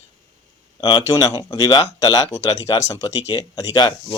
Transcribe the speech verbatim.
क्यों ना हो, विवाह, तलाक, उत्तराधिकार, संपत्ति के अधिकार